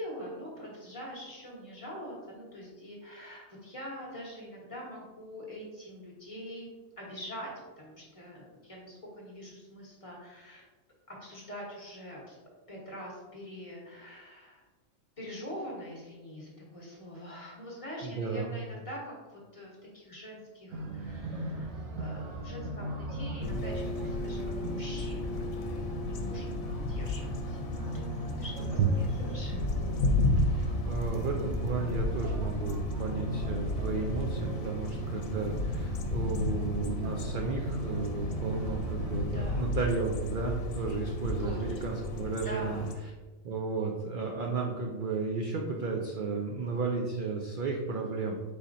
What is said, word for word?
но продолжаешь еще мне жаловаться. Ну, то есть, и вот я даже иногда могу этим людей обижать, потому что вот я насколько не вижу смысла обсуждать уже пять раз пере пережеванное, извини за такое слово. Но знаешь, я, Да, наверное, иногда, как вот э, в таких женских, э, в женском нытье, иногда я чувствую себя даже как мужчина, который не может сдерживать. Ты что посоветуешь? а, в этом плане я тоже могу понять э, твои эмоции, потому что когда у нас самих э, полно как бы, Да, на тарелке, да, тоже используя точно. американское выражение. Да, Вот, а а нам как бы еще пытаются навалить, э, своих проблем.